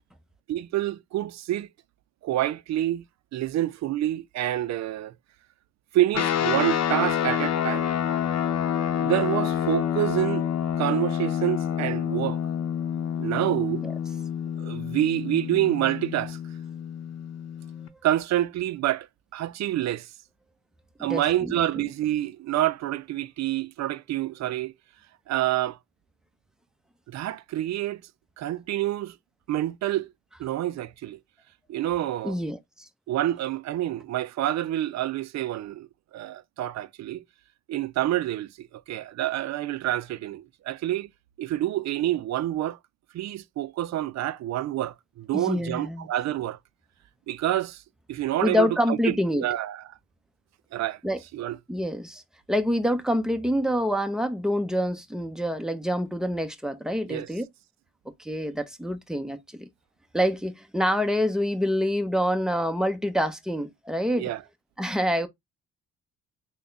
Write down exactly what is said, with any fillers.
People could sit quietly, listen fully, and uh, finish one task at a time. There was focus in conversations and work. Now Yes. we we doing multitask constantly but achieve less. Uh, minds are Definitely. busy, not productivity productive. Sorry, uh, that creates continuous mental noise. Actually, you know, Yes. one. Um, I mean, my father will always say one uh, thought. Actually, in Tamil they will say, okay, the, I I will translate in English. Actually, if you do any one work, please focus on that one work. Don't jump to Yes. other work because if you're not able Without to complete, completing it. uh, right, Like, you want. yes. Like without completing the one work, don't just ju- like jump to the next work, right? Is it? Yes, Okay, that's good thing actually. Like nowadays we believed on uh, multitasking, right? yeah,